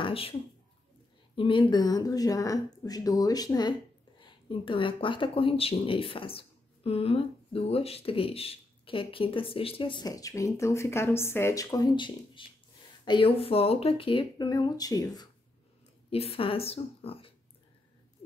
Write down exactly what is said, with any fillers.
baixo, emendando já os dois, né? Então, é a quarta correntinha, aí faço uma, duas, três, que é a quinta, sexta e a sétima. Então, ficaram sete correntinhas. Aí, eu volto aqui pro meu motivo e faço, olha,